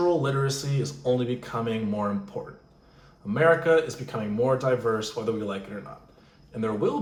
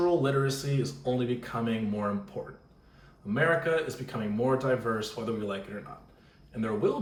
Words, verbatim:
Rural literacy is only becoming more important. America is becoming more diverse, whether we like it or not. And there will